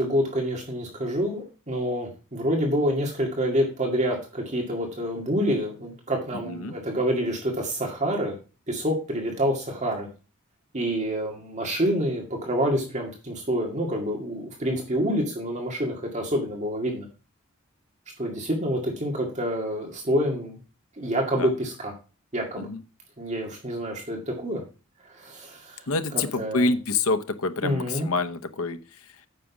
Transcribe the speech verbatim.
Год, конечно, не скажу, но вроде было несколько лет подряд какие-то вот э, бури, вот как нам Мгм. это говорили, что это с Сахары, песок прилетал с Сахары. И э, машины покрывались прям таким слоем, ну, как бы, у- в принципе, улицы, но на машинах это особенно было видно, что действительно вот таким как-то слоем якобы Да. песка, якобы. Мгм. Я уж не знаю, что это такое, Ну, это типа как-то... пыль, песок такой, прям Мгм. максимально такой